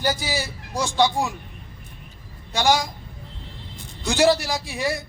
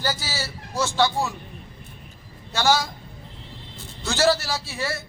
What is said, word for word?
post टाकून त्याला दुजोरा दिला की हे